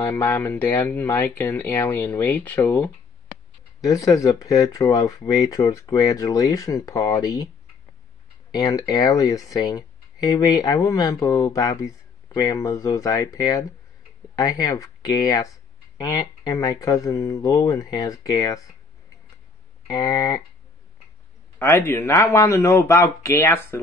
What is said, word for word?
My mom and dad, Mike and Allie and Rachel. This is a picture of Rachel's graduation party. And Allie is saying, "Hey wait, I remember Bobby's grandmother's iPad. I have gas. Eh, and my cousin Lauren has gas. Eh. I do not want to know about gas.